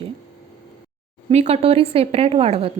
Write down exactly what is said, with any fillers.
मी कटोरी सेपरेट वाढवत